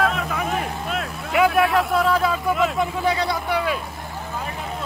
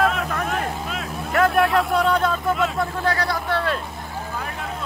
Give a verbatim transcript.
प्रधान जी क्या देगा स्वराज आठ सौ पचपन को लेकर जाते हुए।